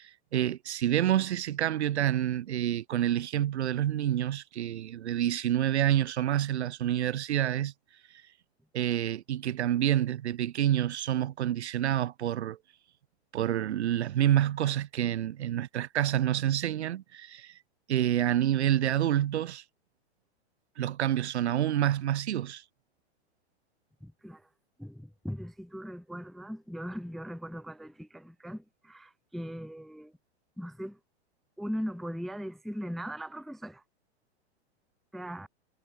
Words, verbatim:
Eh, si vemos ese cambio tan, eh, con el ejemplo de los niños que de diecinueve años o más en las universidades, eh, y que también desde pequeños somos condicionados por, por las mismas cosas que en, en nuestras casas nos enseñan, eh, a nivel de adultos los cambios son aún más masivos. Claro. Pero si tú recuerdas, yo, yo recuerdo cuando chica, Lucas, que, no sé, uno no podía decirle nada a la profesora. O sea,